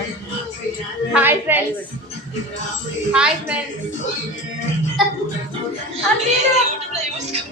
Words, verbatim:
hi friends hi friends